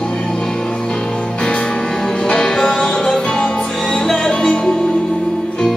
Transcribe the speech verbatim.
(no speech)